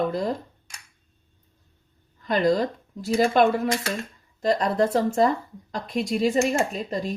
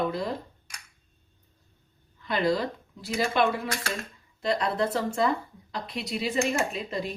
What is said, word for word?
powder, हळद, जिरा powder नसेल तर अर्धा चमचा अख्खे जिरे जरी घातले तरी